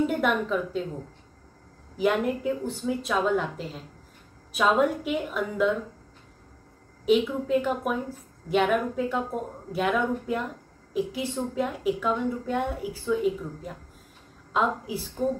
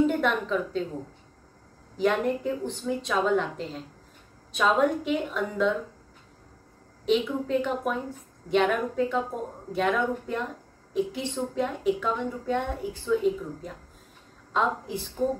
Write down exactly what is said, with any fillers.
पिंडदान करते हो, यानी कि उसमें चावल आते हैं, चावल के अंदर एक रुपये का कॉइन, ग्यारह रुपये का ग्यारह रुपया, इक्कीस रुपया, इक्यावन रुपया, एक सौ एक रुपया, आप इसको